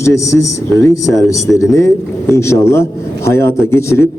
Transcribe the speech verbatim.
ücretsiz ring servislerini inşallah hayata geçirip